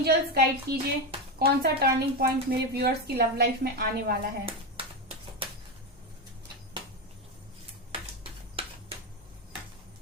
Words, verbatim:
Angels guide कीजिए कौन सा टर्निंग पॉइंट मेरे व्यूअर्स की लव लाइफ में आने वाला है।